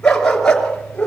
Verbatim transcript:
(no speech)